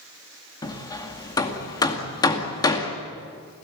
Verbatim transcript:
(no speech)